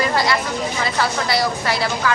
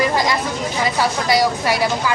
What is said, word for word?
আছে মানে sulphur die oxide এবং